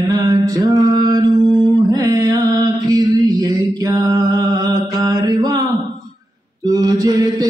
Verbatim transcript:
न जानू है आखिर ये क्या कारवां तुझे